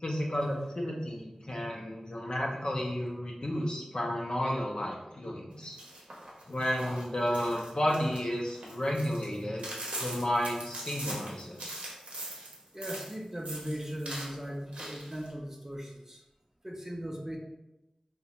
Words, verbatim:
Physical activity can dramatically reduce paranoia like feelings. When the body is regulated, the mind stabilizes. Yeah, sleep deprivation and anxiety create mental distortions. Fixing those basic